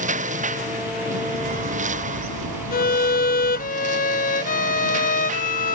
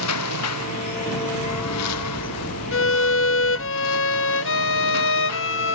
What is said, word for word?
(no speech)